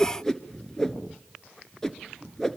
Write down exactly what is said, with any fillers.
(no speech)